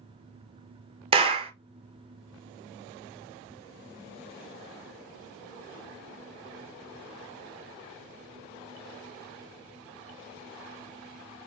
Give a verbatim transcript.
(no speech)